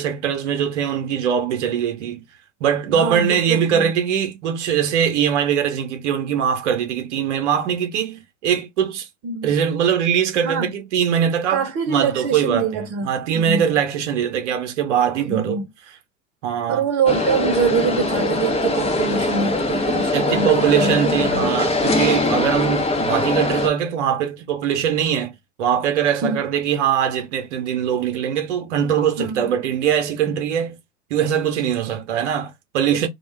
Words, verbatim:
Sectors में जो थे उनकी जॉब भी चली गई थी। बट हाँ गवर्नमेंट ने ये भी कर डेफिनेटली। रही थी कि कुछ जैसे ईएमआई वगैरह जिनकी थी उनकी माफ कर दी थी, कि तीन महीने माफ नहीं की थी, एक कुछ मतलब रिलीज कर देते हाँ कि तीन महीने तक आप काफी मत दो, कोई रिलैक्सेशन बात दिया नहीं। था। हाँ, तीन महीने का हम्म रिलैक्सेशन दे देता है कि आप इसके बाद ही भरो। हम्म। और वो हाँ, लोग भी अब जरूरी भी था क्योंकि इतनी पॉपुलेशन है तो इतनी रिलैक्सेशन देना पॉपुलेशन थी, पड़ेगा। हाँ, क्योंकि अगर हम बाकी कंट्रीज में तो वहां पे इतनी पॉपुलेशन नहीं है। वहां पे अगर ऐसा कर हम्म दे कि हाँ आज इतने इतने दिन लोग निकलेंगे तो कंट्रोल हो सकता है, हम्म बट इंडिया ऐसी कंट्री है कि ऐसा कुछ नहीं हो सकता है ना। पोल्यूशन